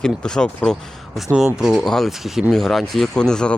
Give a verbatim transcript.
Він писав про, в основному про галицьких іммігрантів, як вони заробляли.